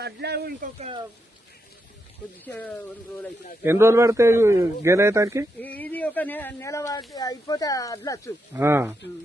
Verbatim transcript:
ఎన్ని రోజులు పడతాయి గెలయ్యేదానికి? ఇది ఒక నెల అయిపోతే అడ్లచ్చు.